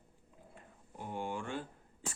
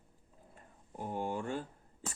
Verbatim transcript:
और